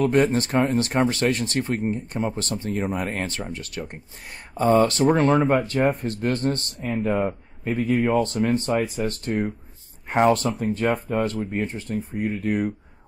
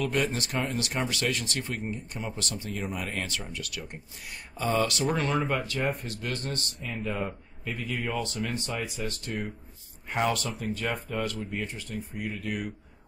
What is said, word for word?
A little bit in this con in this conversation, see if we can come up with something you don't know how to answer. I'm just joking. Uh, so we're going to learn about Jeff, his business, and uh, maybe give you all some insights as to how something Jeff does would be interesting for you to do,